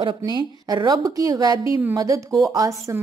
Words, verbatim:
और अपने रब की गैबी मदद को आसमान